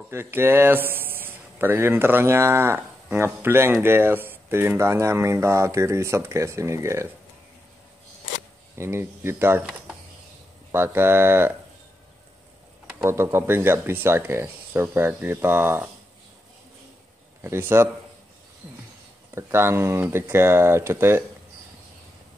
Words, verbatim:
Oke guys, printernya ngeblank guys, tintanya minta di reset guys. Ini guys, ini kita pakai fotokopi nggak bisa guys. Coba kita reset, tekan tiga detik.